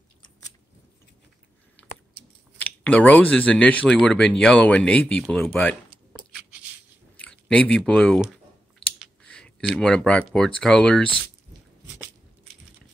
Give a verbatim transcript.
The roses initially would have been yellow and navy blue, but navy blue isn't one of Brockport's colors.